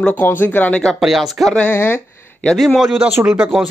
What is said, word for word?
हम लोग काउंसलिंग कराने का प्रयास कर रहे हैं। यदि मौजूदा शेड्यूल पर काउंसलिंग